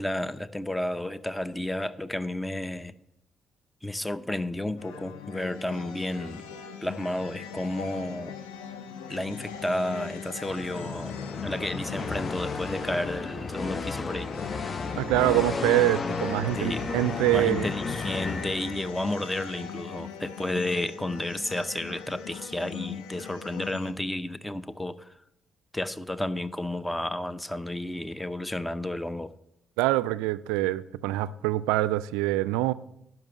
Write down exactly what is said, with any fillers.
la, la temporada dos estás al día. Lo que a mí me, me sorprendió un poco ver tan bien plasmado es cómo la infectada esta se volvió a la que Ellie se enfrentó después de caer del segundo piso por ahí. Ah, claro, cómo fue tipo, más Sí, inteligente. más inteligente y llegó a morderle incluso después de esconderse, hacer estrategia y te sorprende realmente y es un poco, te asusta también cómo va avanzando y evolucionando el hongo. Claro, porque te, te pones a preocuparte así de, no.